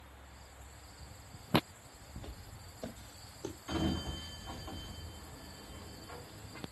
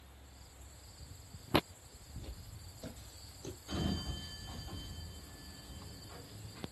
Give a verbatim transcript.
(no speech)